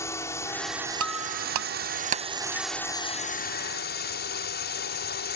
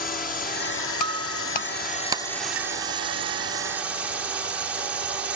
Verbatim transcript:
(no speech)